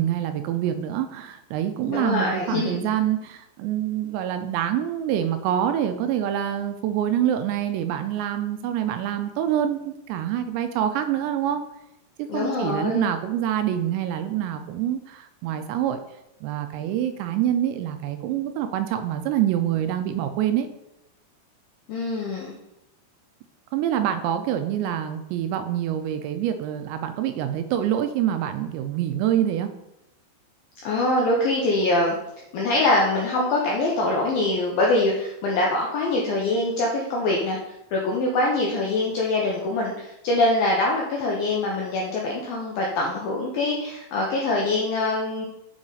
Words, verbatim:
hay là về công việc nữa. Đấy cũng là một khoảng thời gian um, gọi là đáng để mà có để có thể gọi là phục hồi năng lượng này, để bạn làm sau này bạn làm tốt hơn cả hai cái vai trò khác nữa, đúng không? Chứ không đúng chỉ rồi. Là lúc nào cũng gia đình hay là lúc nào cũng ngoài xã hội. Và cái cá nhân ấy là cái cũng rất là quan trọng mà rất là nhiều người đang bị bỏ quên ấy. Ừ. Không biết là bạn có kiểu như là kỳ vọng nhiều về cái việc là bạn có bị cảm thấy tội lỗi khi mà bạn kiểu nghỉ ngơi như thế không? Ờ, đôi khi thì uh, mình thấy là mình không có cảm giác tội lỗi nhiều, bởi vì mình đã bỏ quá nhiều thời gian cho cái công việc nè, rồi cũng như quá nhiều thời gian cho gia đình của mình, cho nên là đó là cái thời gian mà mình dành cho bản thân và tận hưởng cái uh, cái thời gian uh,